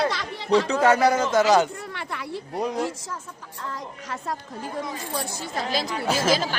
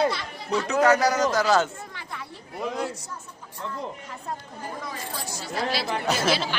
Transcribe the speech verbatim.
Photo काढणार तर बोल बोल. हा साप खली वर्षी सगळ्यांची